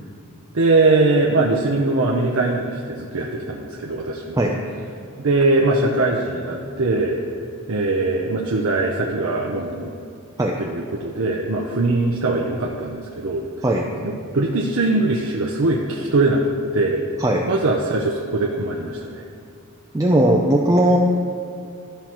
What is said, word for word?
で、まあ、リスニングもアメリカに来てずっとやってきたんですけど、私も。はい、で、まあ、社会人になって、えーまあ、駐在先がロンドンということで、はい、まあ、赴任したはいなかったんですけど、はい、ブリティッシュ・イングリッシュがすごい聞き取れなくて、はい、まずは最初そこで困りましたね。でも僕も